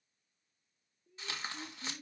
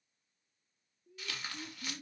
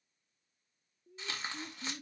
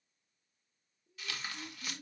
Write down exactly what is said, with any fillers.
(no speech)